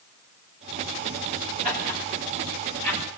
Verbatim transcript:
(no speech)